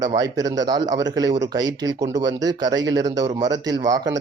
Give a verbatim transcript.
வாய்ப்பிருந்ததால் அவர்களை ஒரு கயிற்றில் கொண்டு வந்து கரையில் இருந்த ஒரு மரத்தில் வாகன